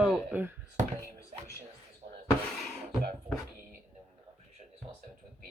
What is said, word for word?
Oh. Uh,